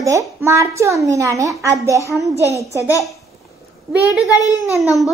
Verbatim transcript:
March ഒന്നിനാണ് അദ്ദേഹം ജനിച്ചത്. വീടുകളിൽ നിന്നും